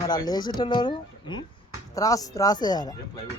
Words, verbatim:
మరి వాళ్ళు వేసేటోళ్ళు త్రాస్ త్రాస్ వేయాలి.